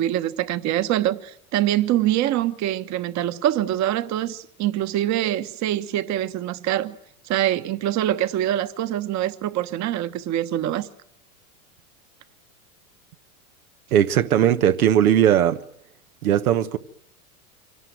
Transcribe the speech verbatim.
subirles de esta cantidad de sueldo, también tuvieron que incrementar los costos. Entonces ahora todo es inclusive seis, siete veces más caro. O sea, incluso lo que ha subido las cosas no es proporcional a lo que subió el sueldo básico. Exactamente, aquí en Bolivia ya estamos con